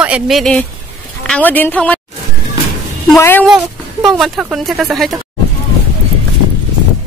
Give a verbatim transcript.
admit đi ăn có đến thông mấy vong vong mình thật con chắc là hay cho